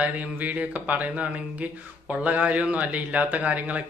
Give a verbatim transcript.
അതായത് M V D ഒക്കെ പറയുന്നതാണെങ്കിൽ ഉള്ള കാര്യമൊന്നും അല്ല, ഇല്ലാത്ത കാര്യങ്ങളൊക്കെ